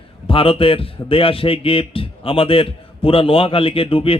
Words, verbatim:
ভারতের দেয়া সেই গিফট আমাদের পুরা নোয়াখালীকে ডুবিয়ে